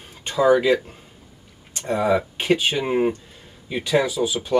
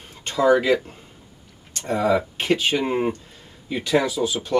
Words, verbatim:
Target uh, kitchen utensil supply.